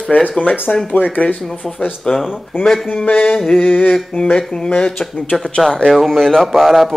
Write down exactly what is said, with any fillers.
festa, como é que sai um recreio se não for festando? Comer, comer, comer, comer, tchaca, tchaca, tchaca, é o melhor para